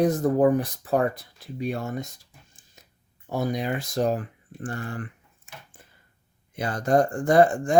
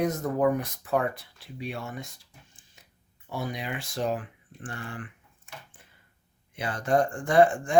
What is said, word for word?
is the warmest part, to be honest, on there. So um, yeah, that that that.